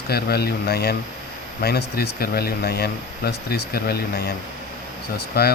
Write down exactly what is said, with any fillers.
square value nine, minus three square value nine, plus three square value nine. So square